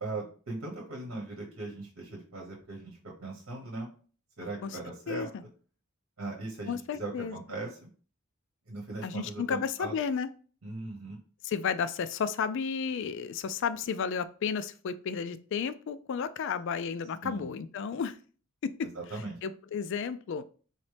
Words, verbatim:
Ah, tem tanta coisa na vida que a gente deixa de fazer, porque a gente fica pensando, né: "Será que Com vai dar certeza. certo? Ah, e se a Com gente fizer o que certeza. acontece?". E no fim das A contas gente eu nunca vai sempre falo saber, né, uhum. se vai dar certo. Só sabe só sabe se valeu a pena ou se foi perda de tempo quando acaba, e ainda não acabou. Sim, Então, exatamente. eu, por exemplo